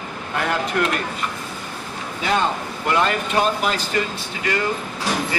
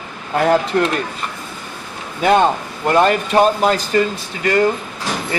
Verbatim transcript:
I have two of each. Now, what I have taught my students to do